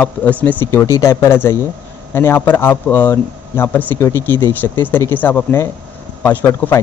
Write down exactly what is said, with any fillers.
आप इसमें security tab पर आ जाइए एंड यहाँ पर आप यहाँ पर सिक्योरिटी की देख सकते हैं। इस तरीके से आप अपने पासवर्ड को फाइंड